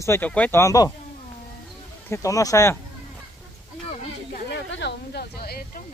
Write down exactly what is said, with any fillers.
xoay cho quay toàn bao thế tao nó sai à